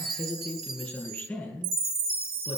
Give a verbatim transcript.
hesitate to misunderstand, but